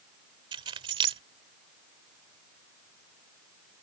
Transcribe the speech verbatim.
(no speech)